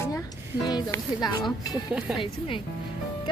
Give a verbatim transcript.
nhá. Nghe giống thầy giáo không? Thầy suốt ngày